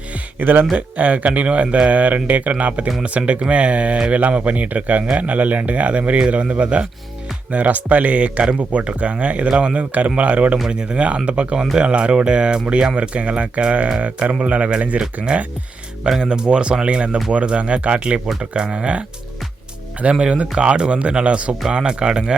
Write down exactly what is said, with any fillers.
இதிலேருந்து கண்டினியூ இந்த ரெண்டு ஏக்கர் நாற்பத்தி மூணு சென்ட்டுக்குமே வெள்ளாமை பண்ணிகிட்ருக்காங்க. நல்ல லேண்டுங்க. அதேமாதிரி இதில் வந்து பார்த்தா இந்த ரஸ்தாலி கரும்பு போட்டிருக்காங்க. இதெல்லாம் வந்து கரும்பெல்லாம் அறுவடை முடிஞ்சதுங்க. அந்த பக்கம் வந்து நல்லா அறுவடை முடியாமல் இருக்குங்கெல்லாம் க கரும்புகள் நல்லா விளைஞ்சிருக்குங்க. பாருங்கள், இந்த போர் சொன்னாலிங்களா, இந்த போர் தாங்க காட்டிலே போட்டிருக்காங்கங்க. அதேமாதிரி வந்து காடு வந்து நல்லா சூப்பரான காடுங்க.